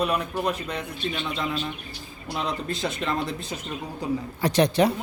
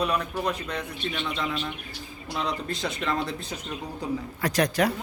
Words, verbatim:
বলে অনেক প্রবাসী ভাই আছে চিনে না জানে না, ওনারা তো বিশ্বাস করে আমাদের বিশ্বাস করে কবুতর নেয়। আচ্ছা আচ্ছা।